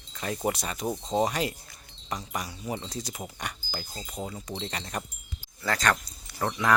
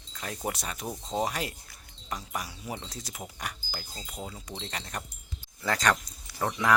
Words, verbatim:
ใครกดสาธุขอให้ปังๆงวดวันที่สิบหกอ่ะไปขอพรหลวงปู่ด้วยกันนะครับนะครับรดน้